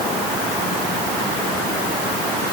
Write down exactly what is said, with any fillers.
(no speech)